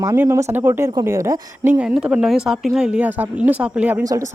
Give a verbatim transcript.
மாமியார் மாமா சண்டை போட்டே இருக்கும் அப்படிங்கிற நீங்கள் என்னத்தை பண்ணுவாங்க, சாப்பிட்டீங்களா இல்லையா, சாப்பிட் இன்னும் சாப்பிடலையா அப்படின்னு சொல்லிட்டு